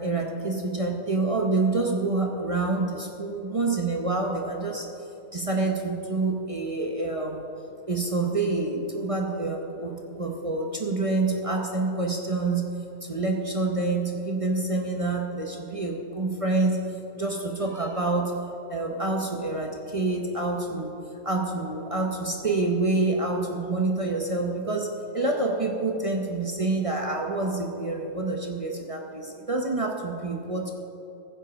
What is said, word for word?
eradicate, they will, oh, they will just go around the school once in a while. They can just decided to do a um, a survey to over uh, for for children, to ask them questions, to lecture them, to give them seminar. There should be a conference just to talk about um, how to eradicate, how to how to how to stay away, how to monitor yourself. Because a lot of people tend to be saying that I was wearing, what does she wear to that place? It doesn't have to be what